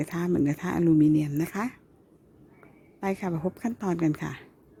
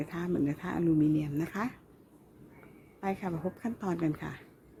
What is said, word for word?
กระทะเหมือนกระทะอลูมิเนียมนะคะไปค่ะมาพบขั้นตอนกันค่ะ